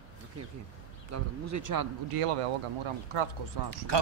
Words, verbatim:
Ok, ok. Dobro, uzet ću ja dijelove ovoga, moram kratko, znaš.